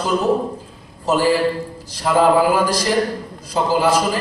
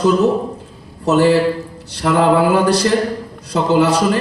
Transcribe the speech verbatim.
করব, ফলে সারা বাংলাদেশের সকল আসনে